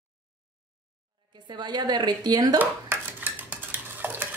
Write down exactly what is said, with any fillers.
Para que se vaya derritiendo.